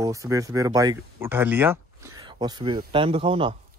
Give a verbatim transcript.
तो सवेर सवेर बाइक उठा लिया और सवेर टाइम दिखाओ ना,